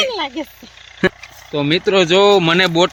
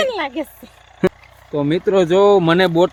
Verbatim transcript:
લાગે છે તો મિત્રો જો મને બોટ